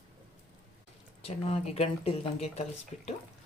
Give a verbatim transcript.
ಚೆನ್ನಾಗಿ ಗಂಟಿಲ್ದಂಗೆ ಕಲಿಸ್ಬಿಟ್ಟು